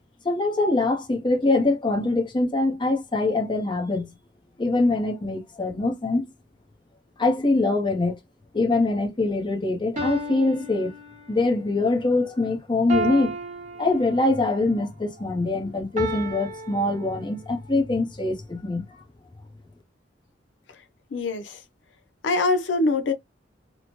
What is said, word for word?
Sometimes I laugh secretly at their contradictions and I sigh at their habits, even when it makes uh, no sense. I see love in it. Even when I feel irritated, I feel safe. Their weird rules make home unique. I realize I will miss this one day and confusing words, small warnings, everything stays with me. Yes, I also noticed